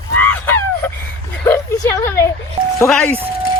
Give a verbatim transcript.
তো গাইস